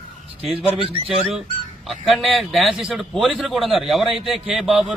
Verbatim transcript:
Stage permission ఇచ్చారు. అక్కడనే dance చేసేటప్పుడు పోలీసులు కూడా ఉన్నారు. ఎవరైతే కే బాబు